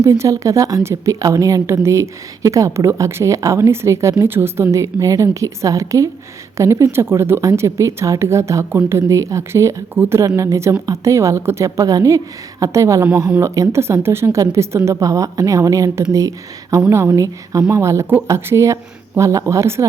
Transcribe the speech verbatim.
పంపించాలి కదా అని చెప్పి అవని అంటుంది. ఇక అప్పుడు అక్షయ అవని శ్రీకర్ని చూస్తుంది. మేడంకి సార్కి కనిపించకూడదు అని చెప్పి చాటుగా దాక్కుంటుంది. అక్షయ కూతురు అన్న నిజం అత్తయ్య వాళ్ళకు చెప్పగానే అత్తయ్య వాళ్ళ మొహంలో ఎంత సంతోషం కనిపిస్తుందో బావా అని అవని అంటుంది. అవును అవని, అమ్మ వాళ్లకు అక్షయ వాళ్ళ వారసురాలు